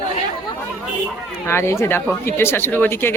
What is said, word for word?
আর এই যে দেখো কিপ্টে শাশুড়ি ওদিকে